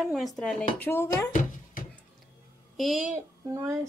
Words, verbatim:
Nuestra lechuga y nuestra